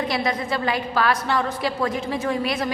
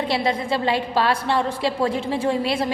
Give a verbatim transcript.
के अंदर से जब लाइट पास ना और उसके अपोजिट में जो इमेज हमें